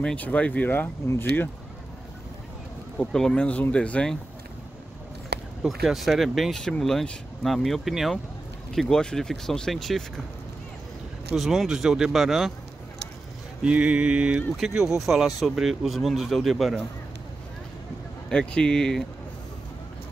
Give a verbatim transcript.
Realmente vai virar um dia, ou pelo menos um desenho, porque a série é bem estimulante, na minha opinião, que gosto de ficção científica. Os mundos de Aldebaran. E o que, que eu vou falar sobre os mundos de Aldebaran? É que